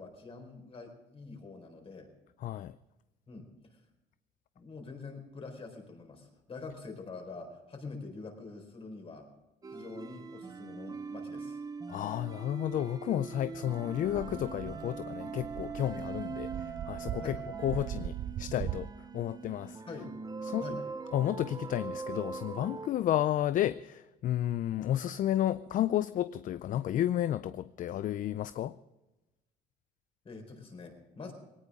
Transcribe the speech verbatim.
治安がいい方なので、はい、うん、もう全然暮らしやすいと思います。大学生とかが初めて留学するには非常におすすめの街です。ああ、なるほど。僕もさいその留学とか旅行とかね、結構興味あるんで、はい、そこ結構候補地にしたいと思ってます。はい、そはい、あもっと聞きたいんですけど、そのバンクーバーでうーんおすすめの観光スポットというか、なんか有名なとこってありますか？えーとですね、まず